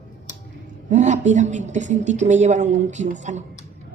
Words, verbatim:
Rápidamente sentí que me llevaron a un quirófano.